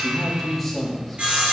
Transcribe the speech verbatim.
He had three sons.